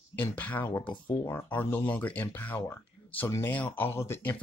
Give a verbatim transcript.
in power before are no longer in power. So now all the information